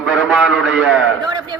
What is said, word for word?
பெருமானுடைய